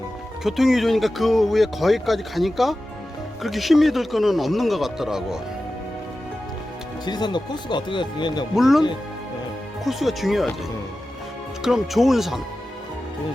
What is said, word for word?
교통이 좋으니까 그 위에 거기까지 가니까 그렇게 힘이 들 거는 없는 것 같더라고. 지리산도 코스가 어떻게 중요한지 물론 네. 코스가 중요하지. 네. 그럼 좋은 산